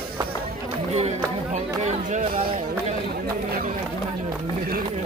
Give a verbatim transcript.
이게 뭐 인자가